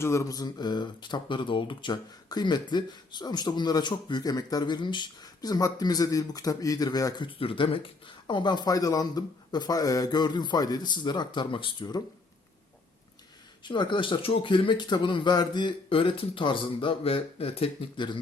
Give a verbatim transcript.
Hocalarımızın e, kitapları da oldukça kıymetli. Sonuçta bunlara çok büyük emekler verilmiş. Bizim haddimize değil bu kitap iyidir veya kötüdür demek. Ama ben faydalandım ve fa e, gördüğüm faydayı da sizlere aktarmak istiyorum. Şimdi arkadaşlar çoğu kelime kitabının verdiği öğretim tarzında ve e, tekniklerinde